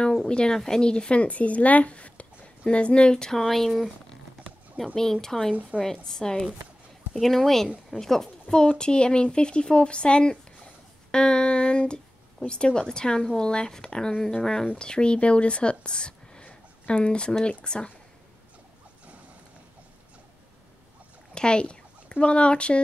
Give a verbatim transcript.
Now we don't have any defences left, and there's no time, not being timed for it, so we're going to win. We've got forty, I mean fifty-four percent, and we've still got the town hall left, and around three builders' huts, and some elixir. Okay, come on archers.